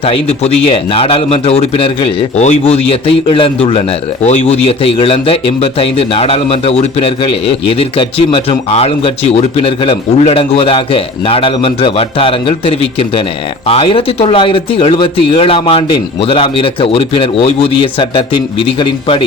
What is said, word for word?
ஐந்து புதிய நாடாளுமன்ற உறுப்பினர்கள் ஓய்வூதியத்தை இழந்துள்ளனர். ஓய்வூதியத்தை இழந்த எண்பத்தி ஐந்து நாடாளுமன்ற உறுப்பினர்களில் எதிர்க்கட்சி மற்றும் ஆளும் கட்சி உறுப்பினர்களும் உள்ளடங்குவதாக நாடாளுமன்ற வட்டாரங்கள் தெரிவிக்கின்றன. ஆயிரத்தி தொள்ளாயிரத்தி எழுபத்தி ஏழாம் ஆண்டின் முதலாம் இலக்க உறுப்பினர் ஓய்வூதிய சட்டத்தின் விதிகளின்படி